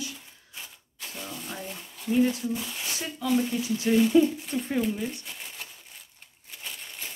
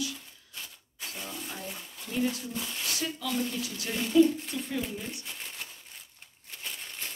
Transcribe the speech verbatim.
So I needed to sit on the kitchen table to film this.